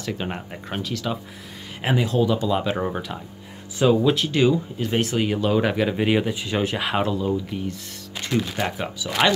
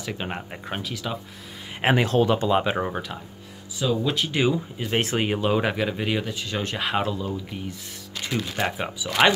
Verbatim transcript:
They're not that crunchy stuff, and they hold up a lot better over time. So what you do is basically you load, I've got a video that shows you how to load these tubes back up. So I